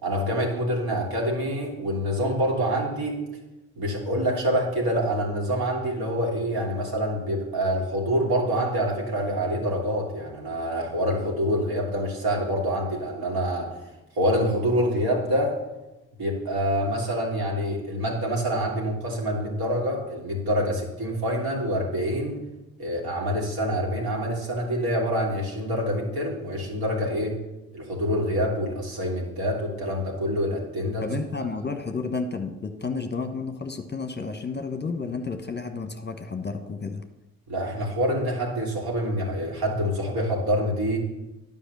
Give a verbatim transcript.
انا في جامعه مودرن اكاديمي، والنظام برضو عندي مش هقول لك شبه كده، لا انا النظام عندي اللي هو ايه، يعني مثلا بيبقى الحضور برضو عندي على فكره عليه عليه درجات. يعني انا حوار الحضور والغياب ده مش سهل برضو عندي، لان انا حوار الحضور والغياب ده بيبقى مثلا، يعني الماده مثلا عندي منقسمه ل مية درجه، ال مية درجه ستين فاينل و40 اعمال السنه. أربعين اعمال السنه دي اللي هي عباره عن عشرين درجه ميد ترم، و20 درجه ايه الحضور والغياب والاسايمنتات والكلام ده كله طب والاتندنس. انت على موضوع الحضور ده، انت بتطنش دماغك منه خالص وبتنقص ال عشرين درجة دول، ولا انت بتخلي حد من صحابك يحضرك وكده؟ لا احنا حوار ان حد صحابي من حد من صحابي يحضرني دي،